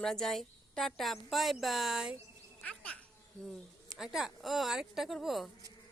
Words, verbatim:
আমরা যাই, tata bye bye. হুম আরেকটা ও আরেকটা করবো।